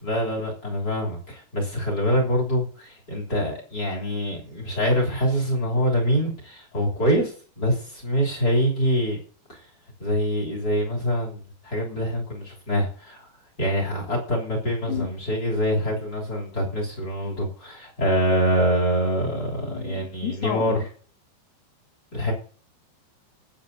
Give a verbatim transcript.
لا لا لا انا فاهمك، بس خلي بالك برضو انت، يعني مش عارف، حاسس ان هو لامين هو كويس بس مش هيجي زي زي مثلا الحاجات اللي احنا كنا شفناها. يعني حتى مبابي مثلا مش هيجي زي الحاجات اللي مثلا بتاعت ميسي ورونالدو، آه دي يعني صعبة. نيمار. الح-